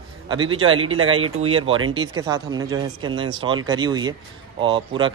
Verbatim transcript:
अभी भी जो एलईडी लगाई है टू ईयर वारंटी इसके साथ हमने जो है इसके अंदर इंस्टॉल करी हुई है और पूरा